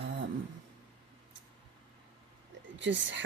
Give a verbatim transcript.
um, just